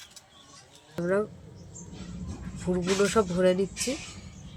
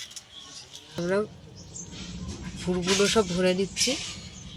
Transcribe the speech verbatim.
আমরা ফুলগুলো সব ভরে নিচ্ছি।